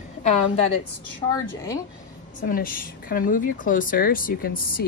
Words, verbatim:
um, that it's charging. So I'm going to kind of move you closer so you can see.